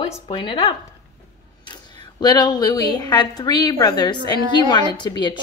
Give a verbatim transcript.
Always point it up. Little Louis had three brothers, and he wanted to be a